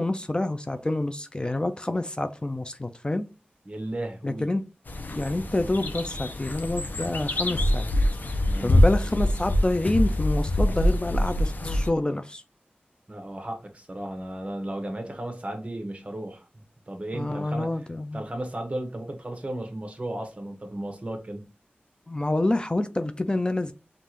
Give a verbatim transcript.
ونص رايح وساعتين ونص كده، يعني بقعد خمس ساعات في المواصلات، فاهم؟ يا لكن لهوي. انت يعني انت يا دوبك بقى ساعتين، انا بقعد بقى خمس ساعات. فما مم. بالك خمس ساعات ضايعين في المواصلات، ده غير بقى القعدة في الشغل نفسه. لا هو حقك الصراحة، أنا أنا لو جامعتي خمس ساعات دي مش هروح. طب إيه أنت اه الخمس هو ده. أنت الخمس ساعات دول أنت ممكن تخلص فيهم مش- مشروع أصلا وأنت في المواصلات كده. ما والله حاولت قبل كده ان انا